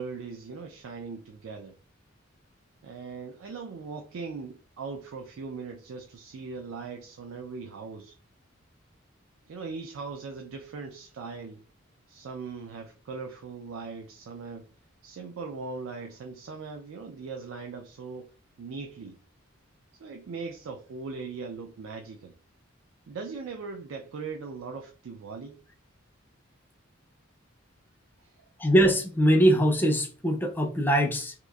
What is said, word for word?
world is you know shining together. And I love walking out for a few minutes just to see the lights on every house. You know, each house has a different style. Some have colorful lights, some have simple warm lights, and some have, you know, diyas lined up so neatly. So it makes the whole area look magical. Does your neighbor decorate a lot of Diwali? Yes, many houses put up lights